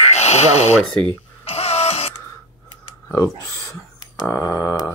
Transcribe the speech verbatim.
Vamos, waa isagii. Oops. Uh,